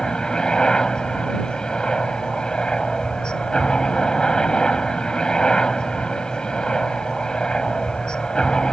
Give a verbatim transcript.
(no speech)